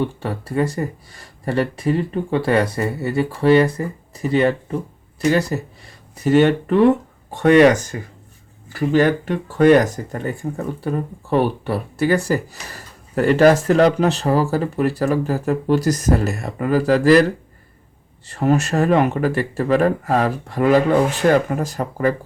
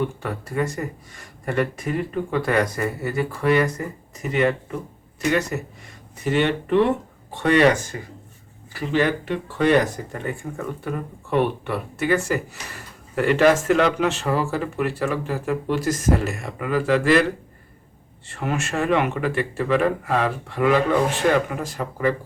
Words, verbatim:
উত্তর, ঠিক আছে। তাহলে থ্রি টু কোথায় আছে? এই যে ক্ষয়ে আছে থ্রি আর টু, ঠিক আছে। থ্রি আর টু ক্ষয়ে আছে, থ্রি আর টু ক্ষয়ে আছে, তাহলে এখানকার উত্তর হবে খ উত্তর, ঠিক আছে। এটা আসছিল আপনার সহকারী পরিচালক দু হাজার পঁচিশ সালে। আপনারা যাদের সমস্যা হলে অঙ্কটা দেখতে পারেন, আর ভালো লাগলে অবশ্যই আপনারা সাবস্ক্রাইব